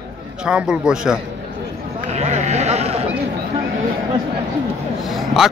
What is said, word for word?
Çambul boşa.